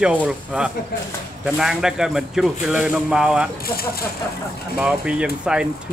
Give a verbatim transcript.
Châu Thành An đã coi mình chưa được lời nông màu á. Bảo vì dân xanh